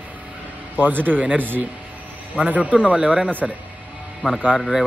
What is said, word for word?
Positive energy. మన చుట్టూ ఉన్న వాళ్ళు ఎవరైనా సరే, మన కార్ డ్రైవర్